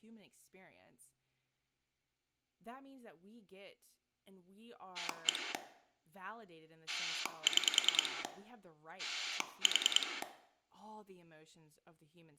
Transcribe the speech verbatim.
human experience, that means that we get and we are validated in the sense of uh, we have the right to feel all the emotions of the human